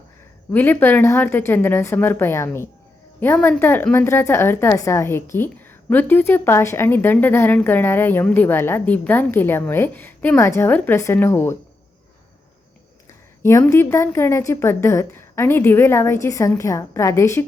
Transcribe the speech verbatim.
विलेपर्णार्थ चंद्र समर्पयामी. या मंत्र मंत्राचा अर्थ असा आहे की मृत्यूचे पाश आणि दंड धारण करणाऱ्या यमदेवाला दीपदान केल्यामुळे ते माझ्यावर प्रसन्न होत. यमदीपदान करण्याची पद्धत आणि दिवे लावायची संख्या प्रादेशिक